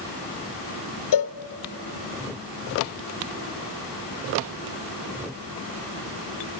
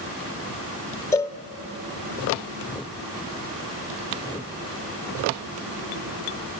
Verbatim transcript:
(no speech)